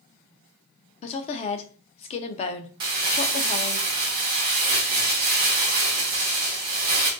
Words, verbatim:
Cut off the head, skin and bone. Chop the whole.